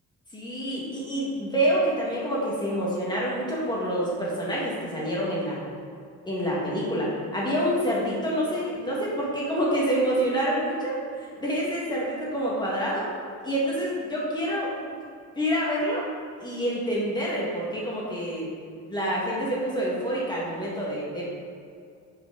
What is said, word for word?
Sí, y, y veo que también como que se emocionaron mucho por los personajes que salieron en la, en la película. Había un cerdito, no sé, no sé por qué, como que se emocionaron mucho de ese cerdito como cuadrado. Y entonces yo quiero ir a verlo y entender el por qué como que la gente se puso eufórica al momento de verlo.